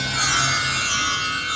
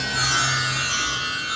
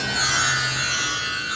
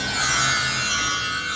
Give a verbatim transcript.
(no speech)